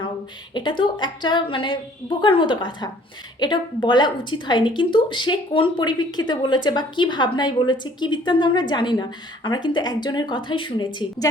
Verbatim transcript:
নাও, এটা তো একটা মানে বোকার মতো কথা, এটা বলা উচিত হয়নি। কিন্তু সে কোন পরিপ্রেক্ষিতে বলেছে বা কী ভাবনায় বলেছে, কী বৃত্তান্ত আমরা জানি না, আমরা কিন্তু একজনের কথাই শুনেছি।